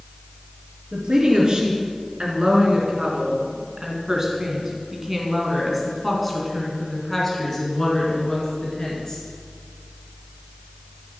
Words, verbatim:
The bleating of sheep and lowing of cattle, at first faint, became louder as the flocks returned from their pastures and wandered amongst the tents.